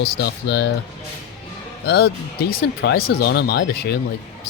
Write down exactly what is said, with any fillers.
stuff there. Uh, decent prices on them, I'd assume, like